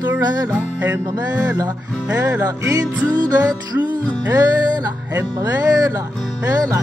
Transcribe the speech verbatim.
hella, hella mela, hella into the truth, hella, hella mela, hella.